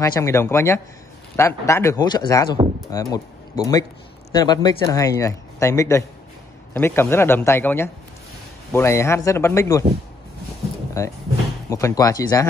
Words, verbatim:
hai trăm nghìn đồng các bác nhé. Đã đã được hỗ trợ giá rồi. Đấy, một bộ mic rất là bắt mic rất là hay này, tay mic đây. Tay mic cầm rất là đầm tay các bác nhé. Bộ này hát rất là bắt mic luôn. Đấy. Một phần quà trị giá